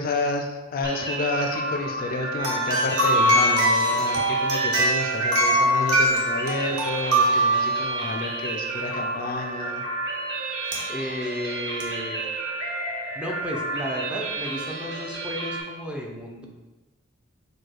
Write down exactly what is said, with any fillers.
¿Has jugado así con historia últimamente aparte del Halo? ¿Qué como que te gusta? O sea, ¿te gustan más los de mundo abierto, los que son así como Halo que es pura campaña? Eh, no, pues la verdad me gustan más los juegos como de mundo